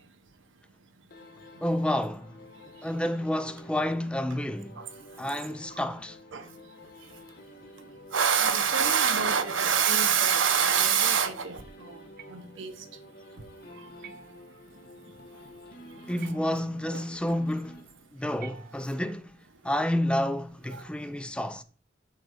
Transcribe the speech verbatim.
Oh wow, Uh, that was quite a meal. I'm stuffed. Uh, tell me about it. It seems like an elevated uh, on taste. It was just so good, though, wasn't it? I love the creamy sauce.